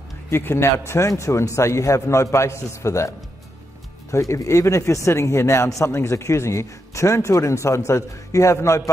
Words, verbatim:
you can now turn to and say you have no basis for that. So if, even if you're sitting here now and something is accusing you, turn to it inside and say, you have no basis.